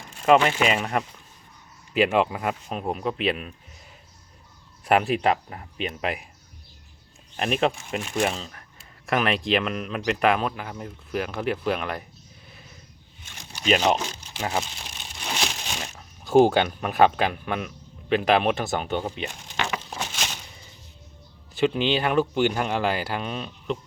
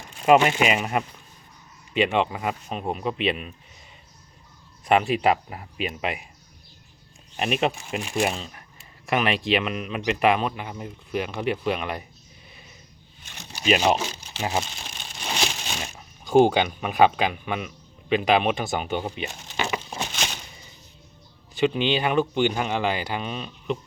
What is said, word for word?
ก็ไม่แพงนะครับเปลี่ยนออกนะครับของผมก็เปลี่ยนสามสี่ตับนะครับเปลี่ยนไปอันนี้ก็เป็นเฟืองข้างในเกียร์มันมันเป็นตามดนะครับไม่เฟืองเขาเรียกเฟืองอะไรเปลี่ยนออกนะครับคู่กันมันขับกันมันเป็นตามดทั้งสองตัวก็เปลี่ยนชุดนี้ทั้งลูกปืนทั้งอะไรทั้งลูก